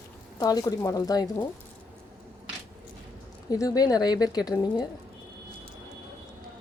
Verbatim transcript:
தாலிக்கொடி model தான் இதுவும். இதுவே நிறைய பேர் கேட்டிருந்தீங்க.